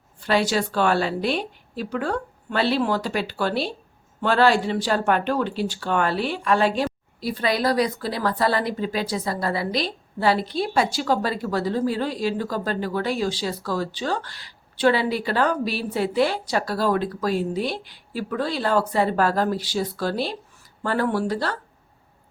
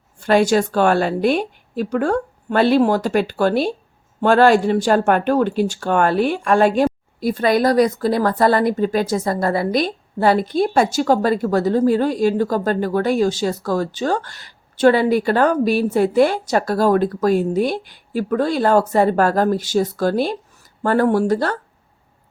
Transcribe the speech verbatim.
Fry చేసుకోవాలండి. ఇప్పుడు మళ్ళీ మూత పెట్టుకొని మరో ఐదు నిమిషాల పాటు ఉడికించుకోవాలి. అలాగే ఈ ఫ్రైలో వేసుకునే మసాలాని ప్రిపేర్ చేసాం కదండి, దానికి పచ్చి కొబ్బరికి బదులు మీరు ఎండు కొబ్బరిని కూడా యూజ్ చేసుకోవచ్చు. చూడండి, ఇక్కడ బీన్స్ అయితే చక్కగా ఉడికిపోయింది. ఇప్పుడు ఇలా ఒకసారి బాగా మిక్స్ చేసుకొని మనం ముందుగా